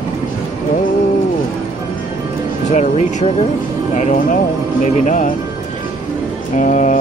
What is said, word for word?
Oh, is that a re-trigger? I don't know. Maybe not. Uh,